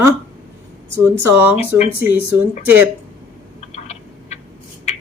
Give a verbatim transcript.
เนาะศูนย์สองศูนย์สี่ศูนย์เจ็ด